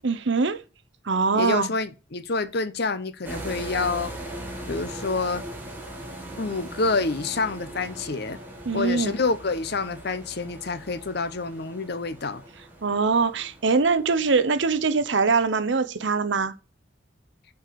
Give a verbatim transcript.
嗯哼，哦。也就是说你做一顿酱，你可能会要，比如说五个以上的番茄，或者是嗯。六个以上的番茄，你才可以做到这种浓郁的味道。哦，诶，那就是那就是这些材料了吗？没有其他了吗？